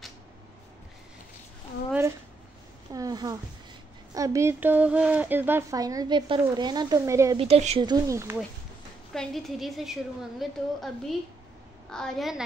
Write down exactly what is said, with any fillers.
और हाँ, अभी तो इस बार फाइनल पेपर हो रहे हैं ना, तो मेरे अभी तक शुरू नहीं हुए, ट्वेंटी थ्री से शुरू होंगे। तो अभी आज है